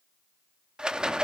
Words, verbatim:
(no speech)